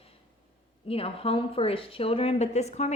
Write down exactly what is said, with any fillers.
you know, home for his children. But this karmic